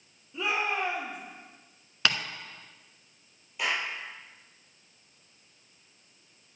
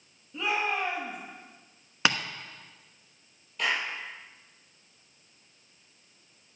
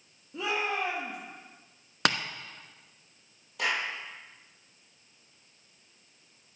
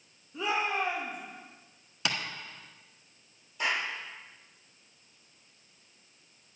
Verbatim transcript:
(no speech)